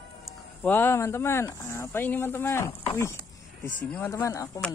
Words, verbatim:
Wah, teman-teman, apa ini teman-teman? Wih, di sini teman-teman aku